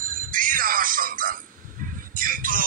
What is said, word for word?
বীর আমার সন্তান, কিন্তু